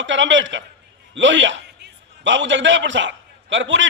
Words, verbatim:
doctor Ambedkar, Lohia, Babu Jagdev Prasad, Karpoori